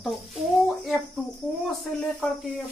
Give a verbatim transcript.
तो O F two O से लेकर के